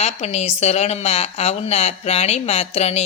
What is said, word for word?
આપની શરણમાં આવનાર પ્રાણી માત્રને